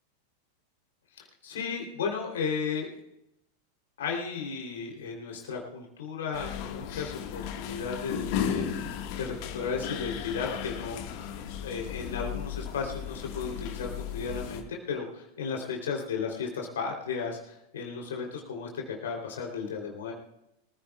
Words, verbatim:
Sí, bueno, eh, hay en nuestra cultura muchas oportunidades de de recuperar esa identidad que no, eh, en algunos espacios no se puede utilizar cotidianamente, pero en las fechas de las fiestas patrias, en los eventos como este que acaba de pasar del Día de Muertos